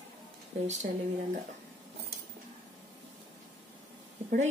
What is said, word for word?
Hair style ఈ విధంగా. ఇప్పుడు